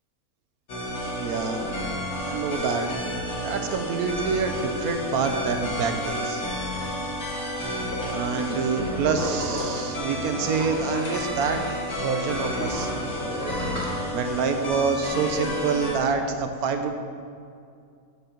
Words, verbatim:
Yeah, I know that. That's completely a different path than back days. And uh, plus, we can say I miss that version of us when life was so simple that a five